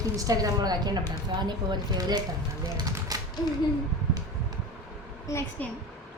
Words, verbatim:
Instagram ಒಳಗೆ ಹಾಕೊಂಡ fanny Pavan favourite ಅಂತ ಅದೇ ನೆಕ್ಸ್ಟ್ ಟೈಮ್